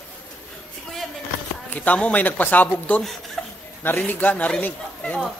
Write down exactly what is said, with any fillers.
Si Kuya, may nasasabi. Kita mo, may nagpasabog doon. Narinig ka, narinig. Ayun, oh.